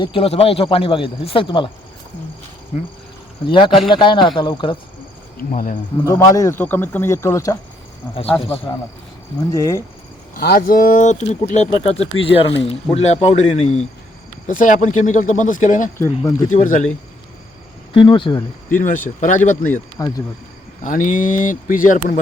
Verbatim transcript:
एक किलोचं बघा, याच्यावर पाणी बघायचं दिसतं तुम्हाला. म्हणजे ह्या काडीला काय ना आता लवकरच माल आहे, जो माल येईल तो कमीत कमी एक किलोच्या आसपास राहणार. म्हणजे आज तुम्ही कुठल्याही प्रकारचं पी जी आर नाही, कुठल्या पावडरी नाही, तसं आपण केमिकल तर बंदच केलंय ना. बंद किती वर्ष झाले? तीन वर्ष झाले. तीन वर्ष पण अजिबात नाही येत अजिबात. आणि पी जी आर पण